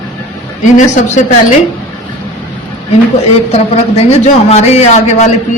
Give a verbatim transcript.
इन्हें सबसे पहले इनको एक तरफ रख देंगे। जो हमारे ये आगे वाले